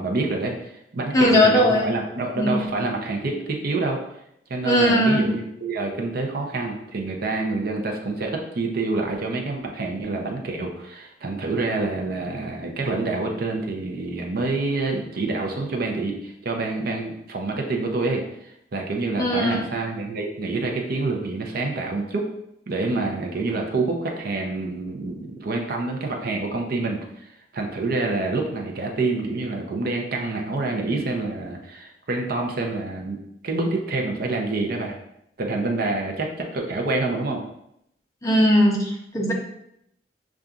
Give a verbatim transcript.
Bạn biết rồi đấy, bánh Ừm, kẹo nhớ thì đâu có rồi. phải là đâu đâu đâu Ừm. phải là mặt hàng thiết thiết yếu đâu. Cho nên là ví dụ Ừm. như bây giờ kinh tế khó khăn thì người ta người dân ta cũng sẽ ít chi tiêu lại cho mấy cái mặt hàng như là bánh kẹo. Thành thử ra là là các lãnh đạo ở trên thì mới chỉ đạo xuống cho ban thị cho ban ban phòng marketing của tôi ấy, là, kiểu như là, phải làm Ừm. sao nghĩ nghĩ nghĩ ra cái chiến lược gì nó sáng tạo một chút để mà, kiểu như là, thu hút khách hàng quan tâm đến cái mặt hàng của công ty mình. Thành thử ra là lúc này cả team, kiểu như là, cũng đang căng não ra nghĩ xem là brainstorm xem là cái bước tiếp theo mình phải làm gì đó bà. Tình hình bên bà chắc chắc c khả quan hơn mà, đúng hông? Ừm, thực ra